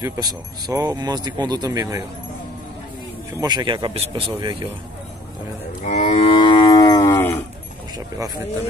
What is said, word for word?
Viu, pessoal? Só manso de conduta mesmo aí, ó. Deixa eu mostrar aqui a cabeça pro pessoal ver aqui, ó. Tá vendo? Vou mostrar pela frente também.